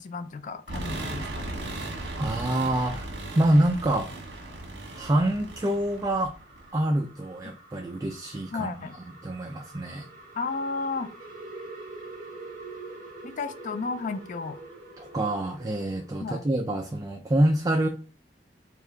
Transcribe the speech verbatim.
一番というか感じですかね。ああ、まあなんか反響があるとやっぱり嬉しいかなはい。って思いますね。ああ、見た人の反響。とか、えっと、はい。例えばそのコンサル